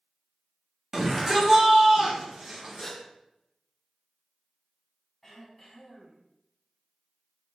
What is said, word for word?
Come on!